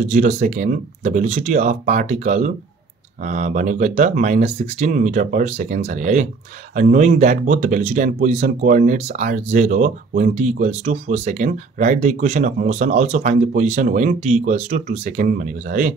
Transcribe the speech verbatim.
zero second, the velocity of particle भनेको त minus sixteen meter per second छ है. And knowing that both the velocity and position coordinates are zero when t equals to four second, write the equation of motion. Also find the position when t equals to two second भनेको छ है.